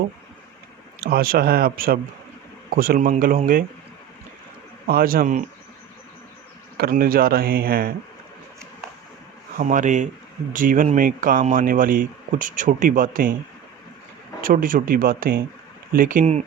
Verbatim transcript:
आशा है आप सब कुशल मंगल होंगे। आज हम करने जा रहे हैं हमारे जीवन में काम आने वाली कुछ छोटी बातें छोटी छोटी बातें लेकिन